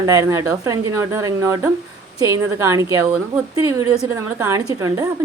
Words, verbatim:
ഉണ്ടായിരുന്നു കേട്ടോ, French നോട്ടും ring നോട്ടും ചെയ്യുന്നത് കാണിക്കാവോ എന്ന്. അപ്പോൾ ഒത്തിരി വീഡിയോസിൽ നമ്മൾ കാണിച്ചിട്ടുണ്ട്. അപ്പം